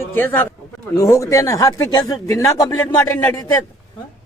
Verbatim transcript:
case ಹೋಗ್ತೇನೆ ಹತ್ತು case ದಿನ ಕಂಪ್ಲೀಟ್ ಮಾಡಿ ನಡೀತೇನೆ